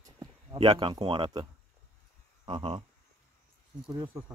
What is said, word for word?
Ia cam cum arată. Aha. Sunt curios să fac.